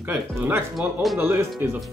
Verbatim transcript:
Okay, so the next one on the list is a